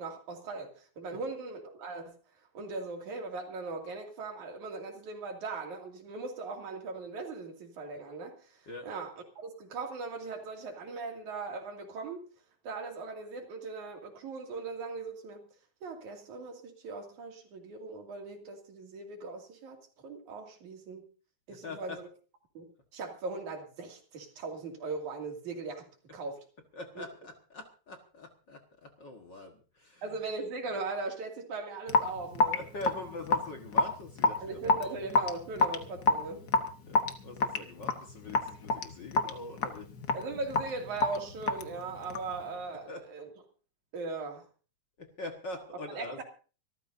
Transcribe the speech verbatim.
nach Australien mit meinen Hunden, mit alles. Und der so, okay, weil wir hatten eine Organic Farm, immer unser ganzes Leben war da, ne? Und ich mir musste auch meine Permanent Residency verlängern, ne? Ja. Ja, und alles gekauft und dann wollte ich halt, soll ich halt anmelden, da, wann wir kommen, da alles organisiert mit der Crew und so. Und dann sagen die so zu mir, ja, gestern hat sich die australische Regierung überlegt, dass die die Seewege aus Sicherheitsgründen auch schließen. Ich so, also, ich habe für hundertsechzigtausend Euro eine Segelyacht gekauft. Oh Mann. Also wenn ich segel, da stellt sich bei mir alles auf. Ne? Ja, und was hast du da gemacht? Hast du also ich bin natürlich immer schön, aber trotzdem. Ne? Ja, was hast du da gemacht? Bist du wenigstens ein bisschen gesegelt? Oder nicht? Da sind wir gesegelt, war ja auch schön, ja, aber äh, äh, ja. Ja, und